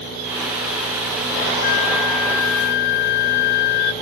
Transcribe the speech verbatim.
(no speech)